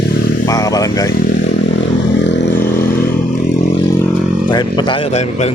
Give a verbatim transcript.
mga kabarangay. Tayo pa tayo, tayo pa